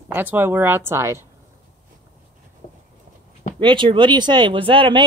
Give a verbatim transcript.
That's why we're outside. Richard, what do you say? Was that amazing?